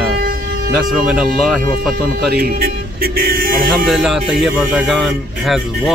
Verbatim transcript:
Nasrun min Allah wa fathun qareeb. Alhamdulillah, Tayyib Erdogan has won.